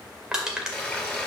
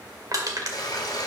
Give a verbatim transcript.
(no speech)